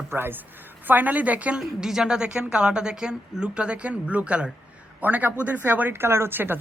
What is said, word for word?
Price. Finally দেখেন ডিজাইনটা দেখেন, কালারটা দেখেন, লুকটা দেখেন, ব্লু কালার। অনেক আপুদের ফেভারিট কালার হচ্ছে এটা।